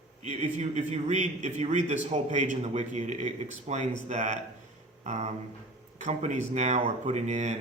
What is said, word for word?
If you if you read if you read this whole page in the wiki, it, it explains that um, companies now are putting in